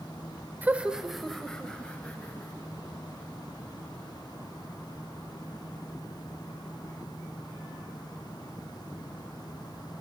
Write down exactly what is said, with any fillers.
(no speech)